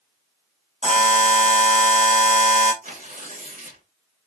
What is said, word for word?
(no speech)